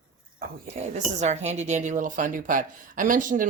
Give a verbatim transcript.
Oh yeah, this is our handy dandy little fondue pot. I mentioned in